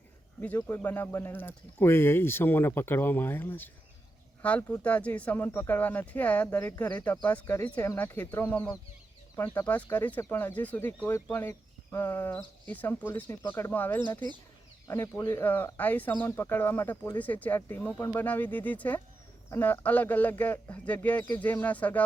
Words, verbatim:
બીજો કોઈ બનાવ બનેલ નથી. કોઈ ઈસમોને પકડવામાં આવેલા છે? હાલ પૂરતા હજી ઈસમોને પકડવા નથી આવ્યા. દરેક ઘરે તપાસ કરી છે, એમના ખેતરોમાં પણ તપાસ કરી છે, પણ હજી સુધી કોઈ પણ એક ઈસમ પોલીસની પકડમાં આવેલ નથી. અને પોલીસ આ ઈસમોને પકડવા માટે પોલીસે ચાર ટીમો પણ બનાવી દીધી છે અને અલગ અલગ જગ્યાએ કે જેમના સગા